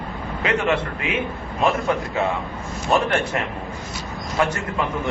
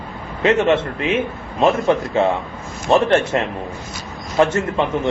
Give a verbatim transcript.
పేతురు రాసినటువంటి మొదటి పత్రిక మొదటి అధ్యాయము పద్దెనిమిది పంతొమ్మిది